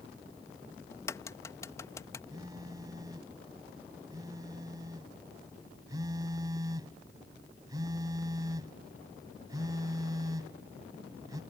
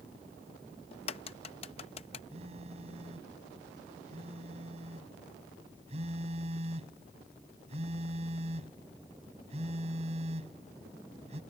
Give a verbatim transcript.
(no speech)